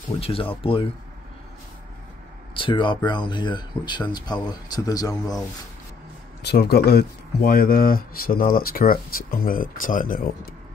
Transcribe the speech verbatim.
which is our blue, to our brown here, which sends power to the zone valve. So I've got the wire there, so now that's correct. I'm going to tighten it up.